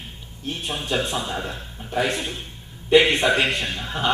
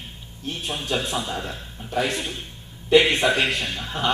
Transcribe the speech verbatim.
each one jumps on the other and tries to take his attention.